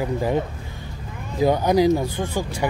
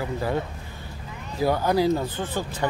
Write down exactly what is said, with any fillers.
여러분들 이 안에 있는 수석 촬영